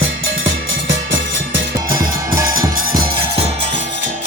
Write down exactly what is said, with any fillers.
(no speech)